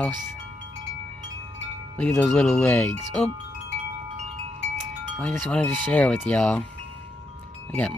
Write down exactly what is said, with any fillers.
Look at those little legs. Oh, I just wanted to share with y'all. I got